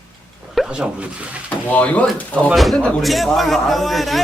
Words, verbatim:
다시 한번 보여주세요. 와 이건 어, 했는데 모르겠어. 아 이거 아는데